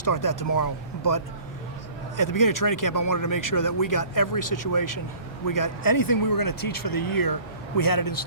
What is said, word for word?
Start that tomorrow, but at the beginning of training camp, I wanted to make sure that we got every situation, we got anything we were going to teach for the year, we had it in